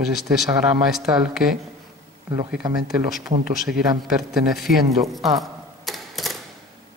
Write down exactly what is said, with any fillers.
pues este hexagrama es tal que, lógicamente, los puntos seguirán perteneciendo a